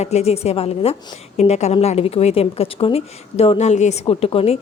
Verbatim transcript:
అట్లే చేసేవాళ్ళు కదా. ఎండాకాలంలో అడవికి పోయి తెంపుకొచ్చుకొని దోరణాలు చేసి కుట్టుకొని